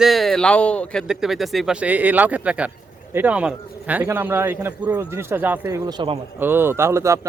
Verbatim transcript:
যে লাউ ক্ষেত দেখতে পাইতেছি এই পাশে, এই লাউ ক্ষেতটা কার? এটা আমার। হ্যাঁ, এখানে আমরা এখানে পুরো জিনিসটা যা আছে এগুলো সব আমার। ও, তাহলে তো আপনার